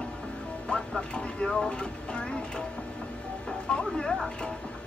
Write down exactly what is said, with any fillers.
Once I see you on the street, oh yeah.